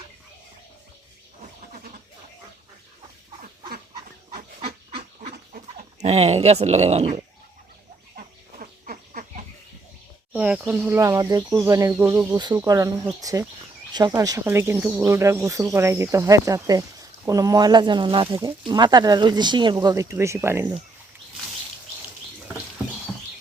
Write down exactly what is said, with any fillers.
হ্যাঁ গাছের লগে বাঁধবো। তো এখন হলো আমাদের কুরবানির গরু গোসল করানো হচ্ছে। সকাল সকালে কিন্তু গরুটা গোসল করাই দিতে হয় যাতে কোনো ময়লা যেন না থাকে। মাথাটা ওই যে শিঙের বোকাতে একটু বেশি পানি দেয়।